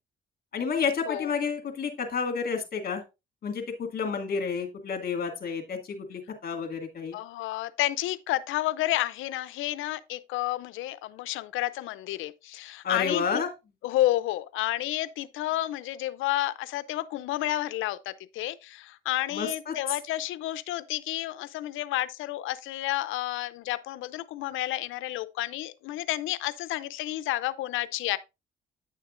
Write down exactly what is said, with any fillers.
आणि मग याच्या हो. पाठीमागे कुठली कथा वगैरे असते का? म्हणजे ते कुठलं मंदिर आहे, कुठल्या देवाचं आहे, त्याची कुठली कथा वगैरे काही? अ, त्यांची कथा वगैरे आहे ना, हे ना एक अ, म्हणजे अ, म शंकराचं मंदिर आहे अरे आणि ती वाह! हो, हो. आणि तिथं म्हणजे जेव्हा असा तेव्हा कुंभमेळा भरला होता तिथे आणि मस्तच. तेव्हाची अशी गोष्ट होती, की असं म्हणजे वाटसरू असलेल्या अ, म्हणजे आपण बोलतो ना कुंभमेळ्याला येणाऱ्या लोकांनी म्हणजे त्यांनी असं सांगितलं, की ही जागा कोणाची आहे?